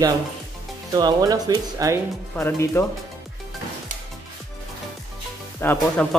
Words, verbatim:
lang. So, ang unang switch ay para dito. Tapos, ang